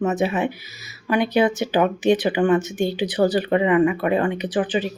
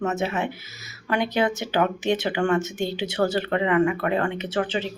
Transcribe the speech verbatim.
মজা হয়। অনেকে হচ্ছে টক দিয়ে ছোটো মাছ দিয়ে একটু ঝোল ঝোল করে রান্না করে, অনেকে চচ্চড়ি